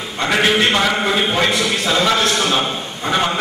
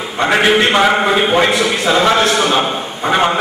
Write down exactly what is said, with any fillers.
మన డ్యూటీ మనం కొన్ని పాయింట్స్ మీ సలహాలు ఇస్తున్నాం. మనం